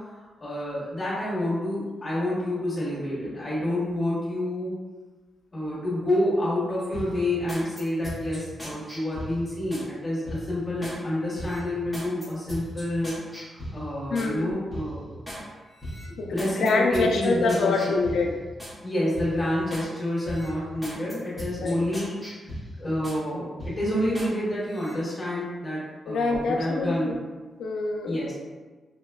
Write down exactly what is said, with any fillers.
uh, that I want to I want you to celebrate it. I don't want you uh, to go out of your way and say that yes, uh, you are being seen. It is a simple understanding will do, a simple uh, you know Hmm. uh, Grand reciprocation gestures will are not also. needed. Yes, the grand gestures are not needed. It is Right. only uh, it is only needed that you understand that uh, Right, what I've done. absolutely. Hmm. Yes,